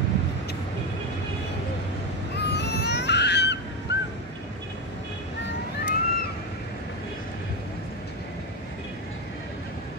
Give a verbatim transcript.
(no speech)